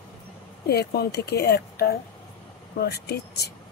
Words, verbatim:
এই কোণ থেকে একটা ক্রস স্টিচ